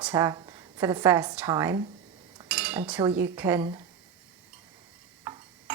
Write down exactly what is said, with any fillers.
to, for the first time until you can